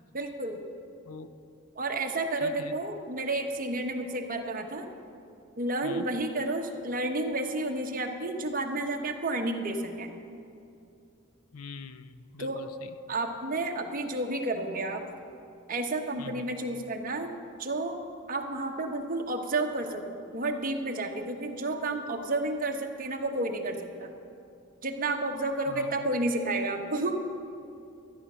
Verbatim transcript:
बिल्कुल। और ऐसा करो, ठीक है। देखो मेरे एक सीनियर ने मुझसे एक बार कहा था, लर्न हम्म। वही करो, लर्निंग वैसी होनी चाहिए आपकी जो बाद में जाके आपको अर्निंग दे सके। हम्म, तो बिल्कुल सही। आपने अभी जो भी करोगे आप, ऐसा कंपनी में हम्म। चूज करना जो आप वहां पे बिल्कुल ऑब्जर्व कर सको, बहुत डीप में जाके, क्योंकि जो काम ऑब्जर्विंग कर सकती है ना, वो कोई नहीं कर सकता। जितना आप ऑब्जर्व करोगे इतना हाँ, कोई नहीं सिखाएगा आपको।